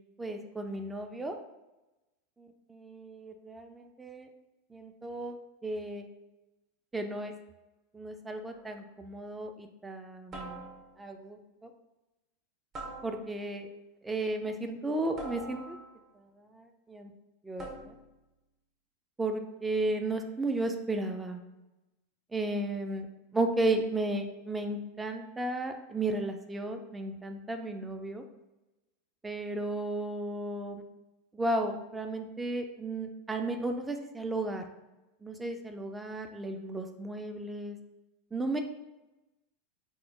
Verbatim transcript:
pues, con mi novio, y realmente siento que que no es no es algo tan cómodo y tan a gusto, porque, eh, me siento me siento estresada y ansiosa, porque no es como yo esperaba. Em, okey, me me encanta mi relación, me encanta mi novio, pero, guau, realmente, mm, al menos no sé si sea el hogar, no sé si sea el hogar, le los muebles, no me